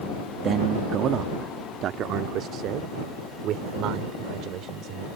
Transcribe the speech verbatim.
then go along, Doctor Arnquist said, with my congratulations.